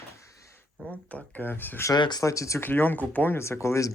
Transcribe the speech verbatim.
Ось таке. Ще я, кстати, цю клейонку пам'ятаю, це колись